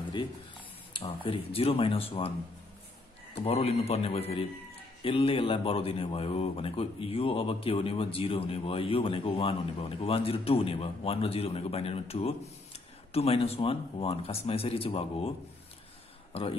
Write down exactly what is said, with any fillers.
फेरि zero minus one बरो लिनुपर्ने भयो फेरि यसले यसलाई बरो दिने भयो भनेको यो अब के हुने भयो जीरो हुने भयो यो भनेको वान हुने भयो भनेको वान जीरो टू हुने भयो वान र जीरो भनेको बाइनरीमा टू हो टू माइनस वान वान खासमा यसरी चाहिँ भएको हो र